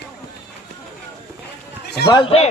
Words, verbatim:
Valde